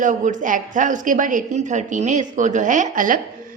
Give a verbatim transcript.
of goods act था, उसके बाद एटीन थर्टी में इसको जो है अलग